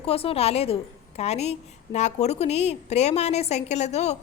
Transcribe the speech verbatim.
కోసం రాలేదు, కానీ నా కొడుకుని ప్రేమ అనే సంఖ్యలతో